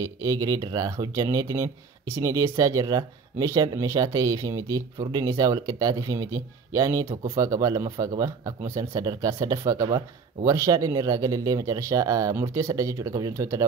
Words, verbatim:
A grade irraa hojjanneetiniin isinii dhiyeessaa jirra. Meeshaan meeshaa ta'ee fi miti furdiin isaa wal qixxaatee fi miti yaani tokkoffaa qaba lamaffaa qaba akkuma san sadarkaa sadaffaa qaba. Warshaan inni irraa galillee macarashaa murteessadha jechuudha kabajamtoota.